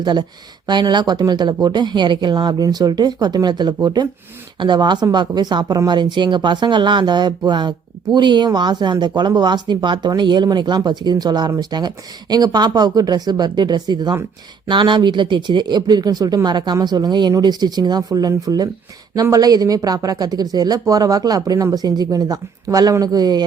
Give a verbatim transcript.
தலை ஃபைனலாக கொத்தமல்லி தலை போட்டு இறக்கிடலாம் அப்படின்னு சொல்லிட்டு கொத்தமல்லி தலை போட்டு அந்த வாசம் பார்க்கவே சாப்பிட்ற மாதிரி இருந்துச்சு. எங்கள் பசங்கள்லாம் அந்த பூரியும் வாசம் அந்த குழம்பு வாசனையும் பார்த்தோன்னே ஏழு மணிக்கெலாம் பச்சிக்குதுன்னு சொல்ல ஆரம்பிச்சிட்டாங்க. எங்கள் பாப்பாவுக்கு ட்ரெஸ்ஸு பர்த்டே ட்ரெஸ் இது தான் நானாக வீட்டில் தைச்சிது. எப்படி இருக்குன்னு சொல்லிட்டு மறக்காமல் சொல்லுங்கள். என்னுடைய ஸ்டிச்சிங் தான் ஃபுல் அண்ட் ஃபுல்லு. நம்மளாம் எதுவுமே ப்ராப்பராக கற்றுக்கிட்டு செய்யல, போகிற வாக்கில் அப்படியே நம்ம செஞ்சுக்க வேண்டியதான். வல்லவனுக்கு